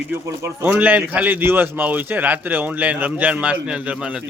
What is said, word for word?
Video call કરશો online ખાલી દિવસમાં હોય છે, રાત્રે ઓનલાઈન રમજાન માસની અંદરમાં નથી.